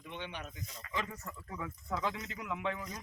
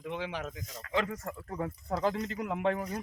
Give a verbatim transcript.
दोघे मारत आहे सर. और तो सरका तुम्ही तिकडून लंबाई मग घेऊन